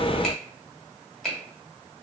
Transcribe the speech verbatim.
(no speech)